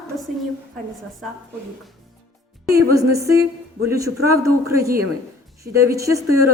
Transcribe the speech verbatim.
до синів Фанісаса повік. І вознеси болючу правду України, що йде від чистої